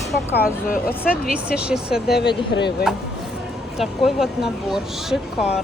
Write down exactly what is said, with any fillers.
Показую. Оце двісті шістдесят дев'ять гривень. Такий от набор. Шикарний.